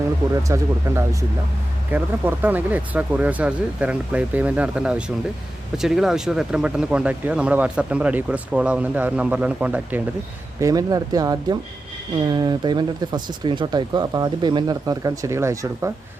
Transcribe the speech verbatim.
നിങ്ങൾ courier charge കൊടുക്കേണ്ട ആവശ്യമില്ല. കേരളത്തിന് പുറത്താണെങ്കിൽ എക്സ്ട്രാ കൊറിയർ ചാർജ് തരേണ്ട പ്ലേ പേയ്മെൻറ്റ് നടത്തേണ്ട ആവശ്യമുണ്ട്. അപ്പോൾ ചെടികൾ ആവശ്യമുള്ള എത്രയും പെട്ടെന്ന് കോൺടാക്ട് ചെയ്യുക. നമ്മുടെ വാട്സാപ്പ് നമ്പർ അടിയിൽ കൂടെ സ്ക്രോൾ ആവുന്നുണ്ട്. ആ ഒരു നമ്പറിലാണ് കോൺടാക്ട് ചെയ്യേണ്ടത്. പേയ്മെൻറ്റ് നടത്തി ആദ്യം പേയ്മെൻറ്റ് നടത്തി ഫസ്റ്റ് സ്ക്രീൻഷോട്ട് അയക്കുക. അപ്പോൾ ആദ്യം പേയ്മെൻറ്റ് നടത്തുന്നവർക്കാണ് ചെടികൾ അയച്ചു കൊടുക്കുക.